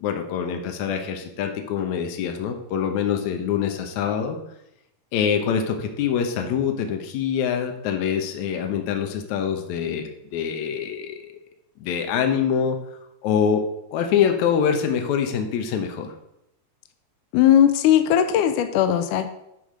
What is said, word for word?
bueno, con empezar a ejercitarte y como me decías, ¿no? Por lo menos de lunes a sábado. Eh, ¿cuál es tu objetivo? ¿Es salud, energía, tal vez eh, aumentar los estados de, de, de ánimo o, o al fin y al cabo verse mejor y sentirse mejor? Mm, sí, creo que es de todo, o sea,